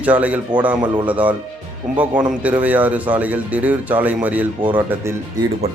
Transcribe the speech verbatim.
சாலைகள் போடாமல் உள்ளதால் கும்பகோணம் திருவையாறு சாலைகள் திடீர் சாலை மறியல் போராட்டத்தில் ஈடுபட்டனர்.